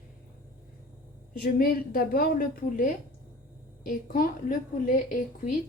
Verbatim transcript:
Je mets d'abord le poulet et quand le poulet est cuit,